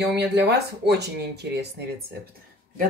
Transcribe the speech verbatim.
И у меня для вас очень интересный рецепт.